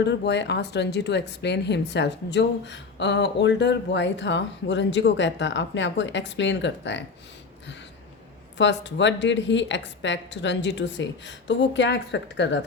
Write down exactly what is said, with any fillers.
older boy asked Ranji to explain himself. जो older uh, boy था वो रंजी को कहता अपने आप को एक्सप्लेन करता है. First what did he expect Ranji to से, तो वो क्या एक्सपेक्ट कर रहा था